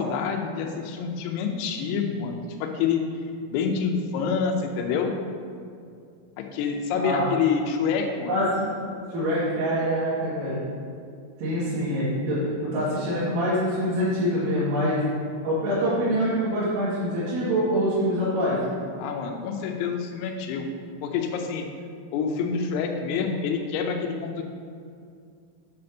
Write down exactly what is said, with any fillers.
saudade de assistir um filme antigo, mano. Tipo aquele bem de infância, entendeu? Aquele, sabe ah, aquele Shrek? Mas Shrek, é, é, é. Tem assim, eu, eu tava assistindo mais os filmes antigos mesmo, mas a tua opinião é que eu gosto mais dos filmes antigos ou, ou os filmes atuais? Ah, mano, com certeza os filmes antigos. Porque, tipo assim, o filme do Shrek mesmo, ele quebra aquele ponto